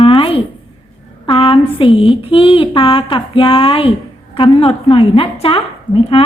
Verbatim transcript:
ตามสีที่ตากับยายกำหนดหน่อยนะจ๊ะไหมคะ